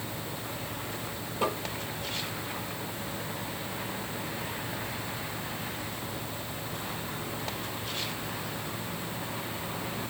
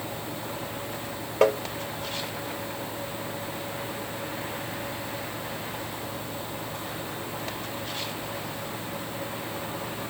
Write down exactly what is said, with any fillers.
(no speech)